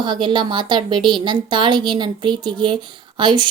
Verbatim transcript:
ಹಾಗೆಲ್ಲ ಮಾತಾಡಬೇಡಿ. ನನ್ನ ತಾಳಿಗೆ ನನ್ನ ಪ್ರೀತಿಗೆ ಆಯುಷ್ಯ